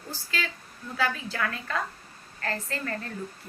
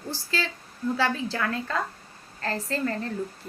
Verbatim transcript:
उसके मुताबिक जाने का ऐसे मैंने लुक किया।